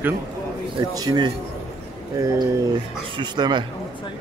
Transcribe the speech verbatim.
Çini e, süsleme